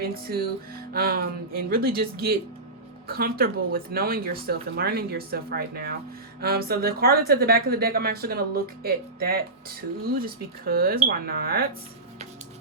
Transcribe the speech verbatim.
into um, and really just get comfortable with knowing yourself and learning yourself right now. Um, so the card that's at the back of the deck, I'm actually going to look at that too, just because, why not?